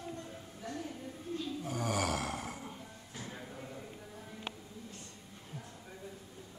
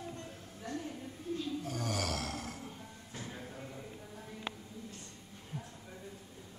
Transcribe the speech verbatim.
Ah.